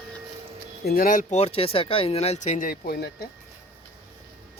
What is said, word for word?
Engine oil pour చేశాక engine oil change అయిపోయినట్టే.